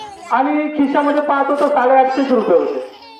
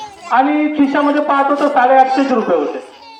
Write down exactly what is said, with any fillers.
आणि खिशामध्ये पाहतो तर साडेआठशेच रुपये होते.